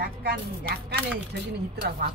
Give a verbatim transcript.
약간 약간의 저기는 있더라고.